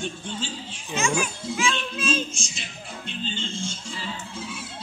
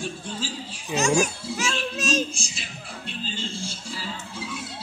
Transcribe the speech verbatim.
The village had a step in his hand.